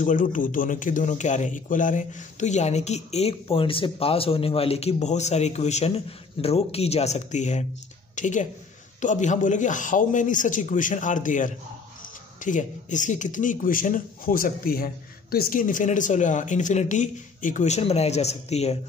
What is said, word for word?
Equal to to, दोनों के दोनों क्या आ रहे हैं, इक्वल आ रहे हैं। तो यानी कि एक पॉइंट से पास होने वाले की बहुत सारी इक्वेशन ड्रॉ की जा सकती है। ठीक है, तो अब यहाँ बोलोगे how many such equation are there. ठीक है, इसकी कितनी इक्वेशन हो सकती है, तो इसकी इन्फिनिटी इन्फिनिटी इक्वेशन बनाई जा सकती है।